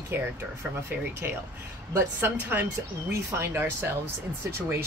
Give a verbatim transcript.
character from a fairy tale. But sometimes we find ourselves in situations